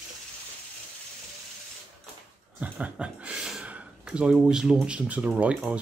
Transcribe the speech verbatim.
Because I always launched them to the right, I was